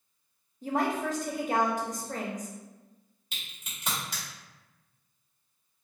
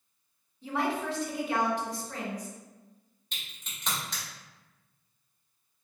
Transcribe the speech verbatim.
You might first take a gallop to the springs.